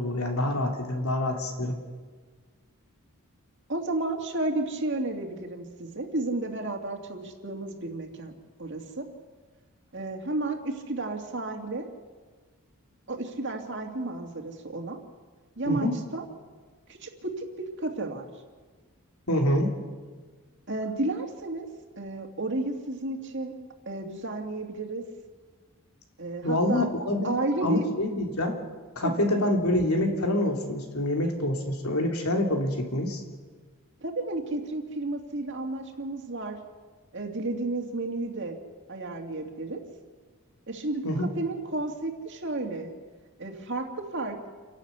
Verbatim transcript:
olur. Yani daha rahat ederim, daha rahat hissederim. O zaman şöyle bir şey önerebilirim size. Bizim de beraber çalıştığımız bir mekan orası. Ee, hemen Üsküdar sahile, o Üsküdar sahil manzarası olan yamaçta hı hı. küçük butik bir kafe var. Hı hı. Ee, dilerseniz e, orayı sizin için e, düzenleyebiliriz. E, Vallahi aile ama bir... şey diyeceğim. Kafede ben böyle yemek falan olsun istiyorum. Yemek de olsun istiyorum. Öyle bir şeyler yapabilecek miyiz? Tabii hani catering firmasıyla anlaşmamız var. E, dilediğiniz menüyü de ayarlayabiliriz. E, şimdi bu hı hı. kafenin konsepti şöyle. E, farklı farklı